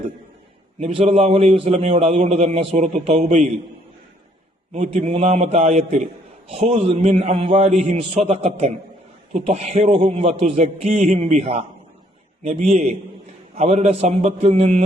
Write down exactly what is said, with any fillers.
നബി സല്ലല്ലാഹു അലൈഹി വസല്ലമയോട് അതുകൊണ്ട് തന്നെ സൂറത്തു തൗബയിൽ നൂറ്റി മൂന്നാമത്തെ ആയത്തിൽ ഖുസ് മിൻ അംവാലിഹിം സദഖത്തൻ തുതഹിറുഹും വതുസക്കീഹിം ബിഹാ, നബിയെ അവരുടെ സമ്പത്തിൽ നിന്ന്